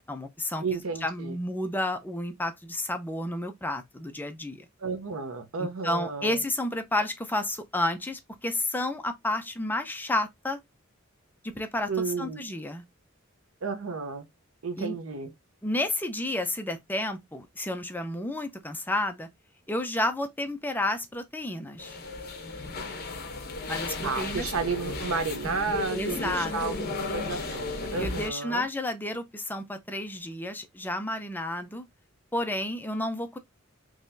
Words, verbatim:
É uma opção que já Entendi. muda o impacto de sabor no meu prato do dia a dia. Aham, Então, aham. esses são preparos que eu faço antes, porque são a parte mais chata de preparar todo santo Hum. dia. Aham, E entendi. nesse dia, se der tempo, se eu não estiver muito cansada, eu já vou temperar as proteínas. Mas as Tá, proteínas deixar ali marinado, deixar exato. alguma coisa toda. Eu deixo na Aham. geladeira opção pra três dias, já marinado, porém eu não vou co